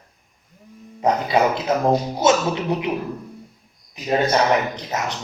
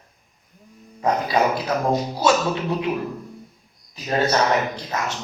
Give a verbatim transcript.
Tapi kalau kita mau kuat betul-betul, tidak ada cara lain, kita harus